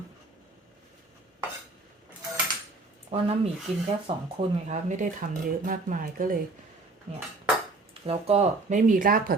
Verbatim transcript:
ก็น้ำหมี่กินแค่สองคนไงคะไม่ได้ทำเยอะมากมายก็เลยเนี่ยแล้วก็ไม่มีรากผั